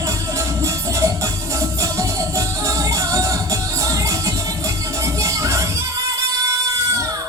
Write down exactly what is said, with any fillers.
(no speech)